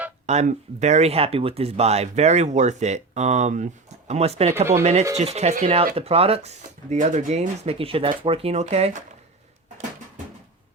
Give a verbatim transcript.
I'm very happy with this buy. Very worth it. Um, I'm going to spend a couple of minutes just testing out the products, the other games, making sure that's working okay.